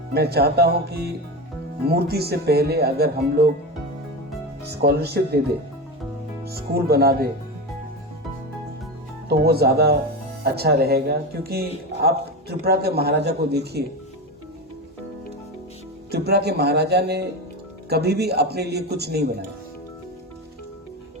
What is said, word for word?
मैं चाहता हूं कि मूर्ति से पहले अगर हम लोग स्कॉलरशिप दे दे, स्कूल बना दे, तो वो ज्यादा अच्छा रहेगा। क्योंकि आप त्रिपुरा के महाराजा को देखिए, त्रिपुरा के महाराजा ने कभी भी अपने लिए कुछ नहीं बनाया,